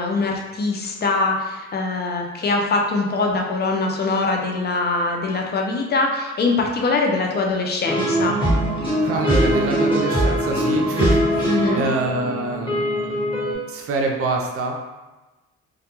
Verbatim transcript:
un artista, ehm, che ha fatto un po' da colonna sonora della della tua vita e in particolare della tua adolescenza? Allora, nella mia adolescenza sì, Mh-mh. ehm, Sfera Ebbasta